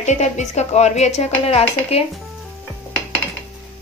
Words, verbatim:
ताकि इसका और भी अच्छा कलर आ सके।